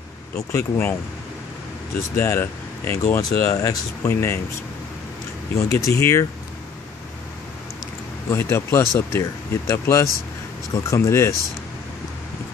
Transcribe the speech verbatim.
Don't click Rome. Just data. And go into the access point names. You're going to get to here. You're going to hit that plus up there. Hit that plus. It's going to come to this.